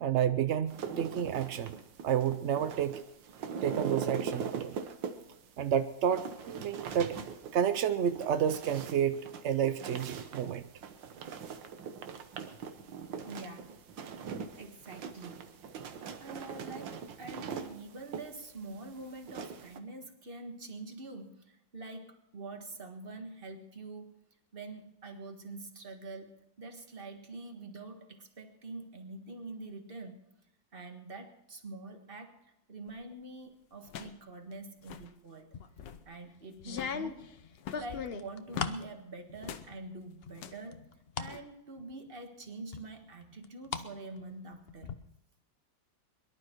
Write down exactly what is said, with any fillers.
and I began taking action. I would never take taken those action at all. And that taught me that connection with others can create a life-changing moment. Yeah, exactly. Uh, like, and even this small moment of kindness can change you. Like what someone helped you when I was in struggle, that slightly without expecting anything in the return. And that small act remind me of the goodness in the world, and it made Jeanne, me like porte-monnaie. want to be a better and do better and to be I changed my attitude for a month after.